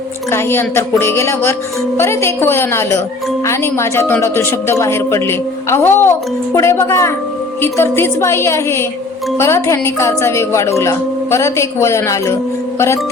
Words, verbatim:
काही अंतर पुढे गेल्यावर परत एक वळण आलं आणि माझ्या तोंडातून शब्द बाहेर पडले, अहो पुढे बघा, ही तर तीच बाई आहे. परत ह्यांनी कारचा वेग वाढवला. परत एक वळण आलं. परत